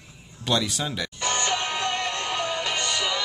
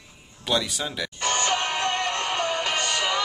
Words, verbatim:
Bloody Sunday.